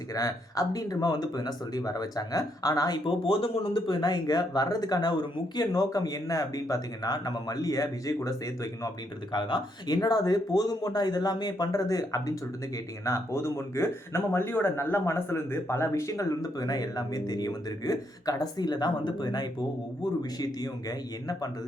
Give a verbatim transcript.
அப்படின்றமா வந்து போயினா சொல்லி வர வச்சாங்க. ஆனா இப்போ போதுமுன் வந்து போயினா இங்க வர்றதுக்கான ஒரு முக்கிய நோக்கம் என்ன அப்படின்னு பாத்தீங்கன்னா, நம்ம மல்லியை விஜய் கூட சேர்த்து வைக்கணும் அப்படின்றதுக்காக தான். என்னடா அது போதுமுன்னா இதெல்லாமே பண்றது அப்படின்னு சொல்லிட்டு கேட்டீங்கன்னா, போதுமுன்க்கு நம்ம மல்லியோட நல்ல மனசுல இருந்து பல விஷயங்கள் வந்து போயினா எல்லாமே தெரிய வந்திருக்கு. கடைசியில தான் வந்து போயினா இப்போ ஒவ்வொரு விஷயத்தையும் இங்க என்ன பண்றது